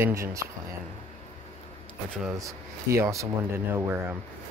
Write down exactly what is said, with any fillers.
Vengeance plan, which was he also wanted to know where um